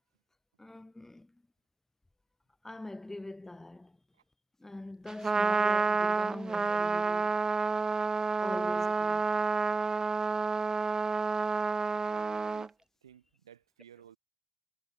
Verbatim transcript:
Um, I'm agree with that. And the smaller becoming intelligent always good. think that fear also